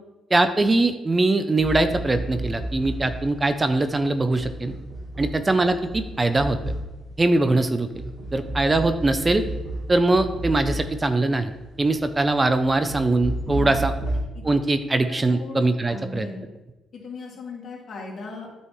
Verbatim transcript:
त्यातही मी निवडायचा प्रयत्न केला, की मी त्यातून काय चांगलं-चांगलं बघू शकेन आणि त्याचा मला किती फायदा होतोय, हे मी बघणं सुरू केलं. जर फायदा होत नसेल, तर मग ते माझ्यासाठी चांगलं नाही. हे मी स्वतःला वारंवार सांगून थोडासा इ फोनची एक ॲडिक्शन कमी करायचा प्रयत्न केला. की तुम्ही असं म्हणताय फायदा